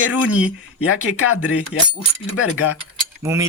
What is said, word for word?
Runi, jakie kadry, jak u Spielberga. Mumi